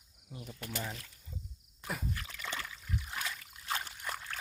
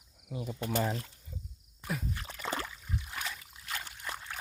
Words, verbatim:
นี่ก็ประมาณ